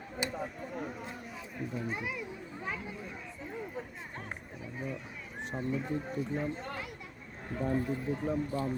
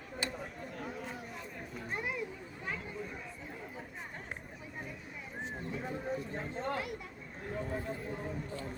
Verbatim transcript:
সামনের দিক দেখলাম, ডান দিক দেখলাম, বাম